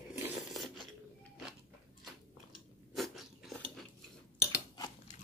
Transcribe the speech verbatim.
(no speech)